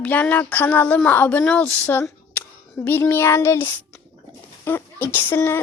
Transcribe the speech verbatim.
Bilenler kanalıma abone olsun. Bilmeyenler ikisini